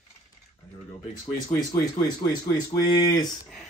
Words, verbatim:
Here we go. Big squeeze, squeeze, squeeze, squeeze, squeeze, squeeze, squeeze.